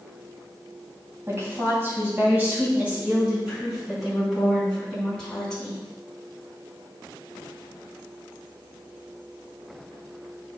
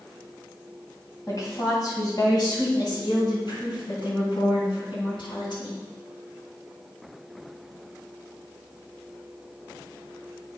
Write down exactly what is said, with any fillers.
like thoughts whose very sweetness yielded proof that they were born for immortality.